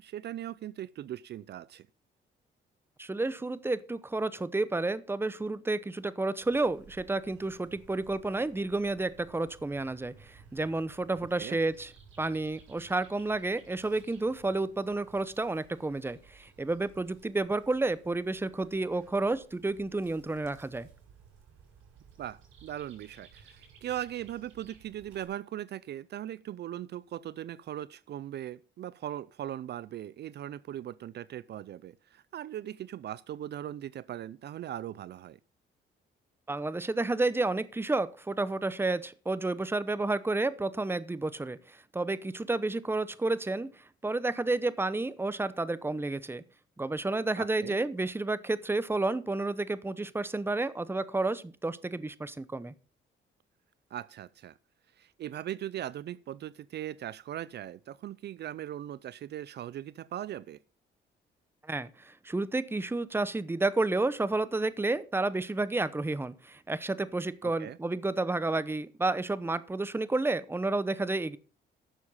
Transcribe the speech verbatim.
সেটা নিয়েও কিন্তু একটু দুশ্চিন্তা আছে। আসলে শুরুতে একটু খরচ হতেই পারে। তবে শুরুতে কিছুটা খরচ হলেও সেটা কিন্তু সঠিক পরিকল্পনায় দীর্ঘমেয়াদে একটা খরচ কমিয়ে আনা যায়। যেমন ফোঁটা, ফোঁটা ওকে। সেচ, পানি ও সার কম লাগে এসবে কিন্তু ফলে উৎপাদনের খরচটা অনেকটা কমে যায়। এভাবে প্রযুক্তি ব্যবহার করলে পরিবেশের ক্ষতি ও খরচ দুটোই কিন্তু নিয়ন্ত্রণে রাখা যায়। বাহ! দারুণ বিষয়। কেউ আগে এভাবে প্রযুক্তি যদি ব্যবহার করে থাকে, তাহলে একটু বলুন তো কতদিনে খরচ কমবে বা ফল ফলন বাড়বে? এই ধরনের পরিবর্তনটা টের পাওয়া যাবে। আর যদি কিছু বাস্তব উদাহরণ দিতে পারেন, তাহলে আরো ভালো হয়। বাংলাদেশে দেখা যায় যে অনেক কৃষক ফোঁটা, ফোঁটা সেচ ও জৈব সার ব্যবহার করে প্রথম এক দুই বছরে। তবে কিছুটা বেশি খরচ করেছেন। পরে দেখা যায় যে পানি ও সার তাদের কম লেগেছে। গবেষণায় দেখা যায় ওকে। যে বেশিরভাগ ক্ষেত্রে ফলন পনেরো থেকে পঁচিশ পার্সেন্ট বাড়ে অথবা খরচ দশ থেকে বিশ পার্সেন্ট কমে। আচ্ছা, আচ্ছা। এভাবে যদি আধুনিক পদ্ধতিতে চাষ করা যায়, তখন কি গ্রামের অন্য চাষীদের সহযোগিতা পাওয়া যাবে? হ্যাঁ, শুরুতে কিছু চাষি দ্বিধা করলেও সফলতা দেখলে তারা বেশিরভাগই আগ্রহী হন। একসাথে প্রশিক্ষণ, ওকে। অভিজ্ঞতা ভাগাভাগি বা এসব মাঠ প্রদর্শনী করলে অন্যরাও দেখা যায় এগিয়ে